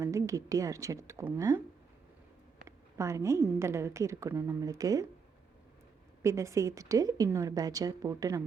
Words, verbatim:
வந்து கெட்டியாக அரைச்சி எடுத்துக்கோங்க. பாருங்கள், இந்த அளவுக்கு இருக்கணும் நம்மளுக்கு. இப்போ இதை சேர்த்துட்டு இன்னொரு பேட்சாக போட்டு நம்ம